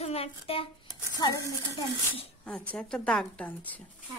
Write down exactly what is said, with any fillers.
একটা খড়ের মতো টানছি। আচ্ছা, একটা দাগ টানছে।